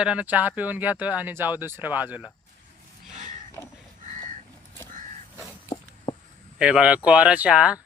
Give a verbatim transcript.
तर चहा पिऊन घेतो आणि जाऊ दुसऱ्या बाजूला. हे बघा कोरा चहा